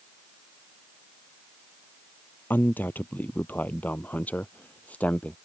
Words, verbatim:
"Undoubtedly," replied Dom Hunter, stamping